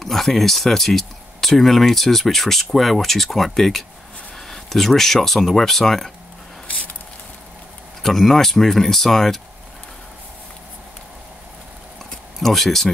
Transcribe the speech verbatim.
I think it's thirty-two millimeters, which for a square watch is quite big. There's wrist shots on the website. Got a nice movement inside. Obviously it's an